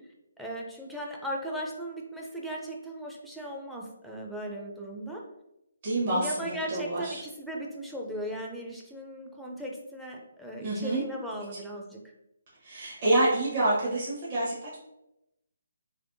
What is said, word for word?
Eee, çünkü, hani, arkadaşlığın bitmesi gerçekten hoş bir şey olmaz, eee, böyle bir durumda. Değil mi? Ya da Aslında bir de o gerçekten var. ikisi de bitmiş oluyor. Yani ilişkinin kontekstine, eee, Hı hı. içeriğine bağlı birazcık. Eğer iyi bir arkadaşınsa gerçekten ç